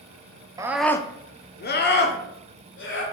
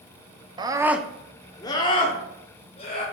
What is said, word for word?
(no speech)